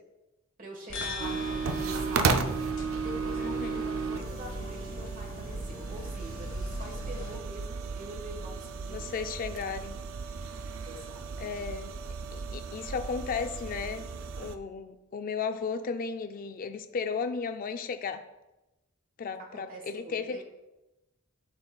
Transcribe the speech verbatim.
Para eu chegar lá no e depois eu não não vai aparecer. Ou seja, ele só esperou mesmo eu e o irmão vocês chegarem. É, isso acontece, né? O, o meu avô também, ele, ele esperou a minha mãe chegar. Pra, pra, ele teve.